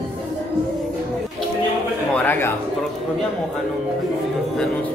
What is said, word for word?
Mo raga, proviamo a non, a non